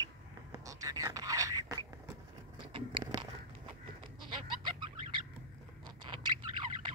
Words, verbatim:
(no speech)